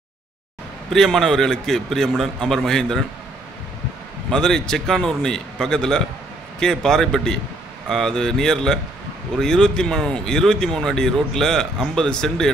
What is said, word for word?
பிரியமானவர்களுக்கு பிரியமுடன் அமர் மகேந்திரன். மதுரை செக்கானூர்னி பக்கத்தில் கே பாறைப்பட்டி அது நியரில் ஒரு இருபத்தி மூணு இருபத்தி மூணு அடி ரோட்டில் ஐம்பது சென்ட்